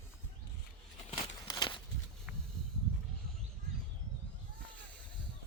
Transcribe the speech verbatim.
(no speech)